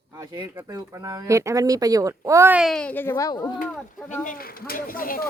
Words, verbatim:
เฮ็ดกระตือปะนาวเฮ็ดให้มันมีประโยชน์โอ้ยจะจะว่า